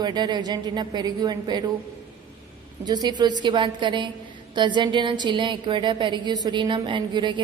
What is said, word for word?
Ecuador, Argentina, पेरुग्वे and Peru. Juicy fruits की बात करें तो Argentina, Chile, Ecuador, पेरुग्वे, Suriname and Uruguay.